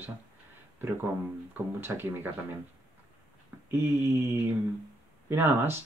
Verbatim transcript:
pero con, con mucha química también. Y, y nada más.